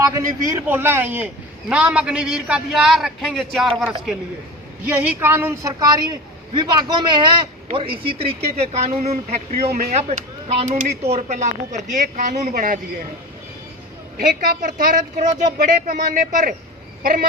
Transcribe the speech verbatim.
अग्निवीर बोला है, ये नाम अग्निवीर का दिया है, रखेंगे चार वर्ष के लिए। यही कानून सरकारी विभागों में है और इसी तरीके के कानून उन फैक्ट्रियों में अब कानूनी तौर पर लागू कर दिए, कानून बना दिए हैं। ठेका प्रथा रद्द करो, जो बड़े पैमाने पर